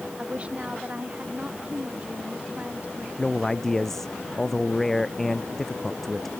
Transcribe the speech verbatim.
I wish now that I had not killed you. No ideas, although rare and difficult to attain.